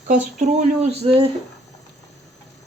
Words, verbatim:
каструлю з